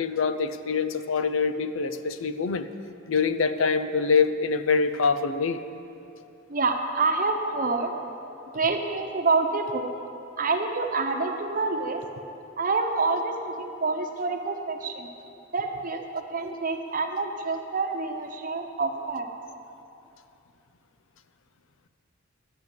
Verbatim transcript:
brought the experience of ordinary people, especially women, during that time to live in a very powerful way. Yeah, I have heard great things about the book. I need to add it to my list. I am always looking for historical fiction that feels authentic and not just a rehashing of facts.